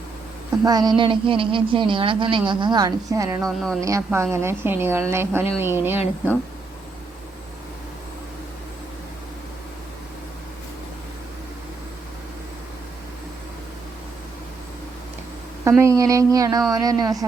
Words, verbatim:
അപ്പോൾ അതിനിടയ്ക്ക് എനിക്ക് ചെടികളൊക്കെ നിങ്ങൾക്ക് കാണിച്ചു തരണമെന്ന് തോന്നി. അപ്പോൾ അങ്ങനെ ചെടികളിലേക്ക് ഒരു വീഡിയോ എടുത്തു. അപ്പോൾ ഇങ്ങനെയൊക്കെയാണ് ഓരോ ദിവസം